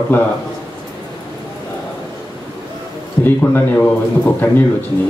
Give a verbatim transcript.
అట్లా తెలియకుండా నేను ఎందుకో కన్నీళ్ళు వచ్చినాయి.